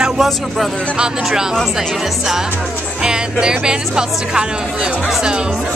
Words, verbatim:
That was her brother. On the drums that you just saw. And their band is called Staccato in Blue, so